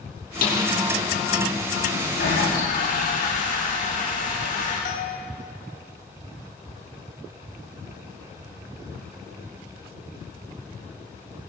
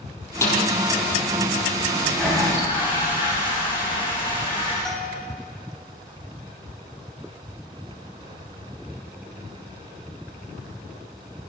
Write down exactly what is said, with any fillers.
(no speech)